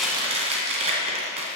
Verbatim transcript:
(no speech)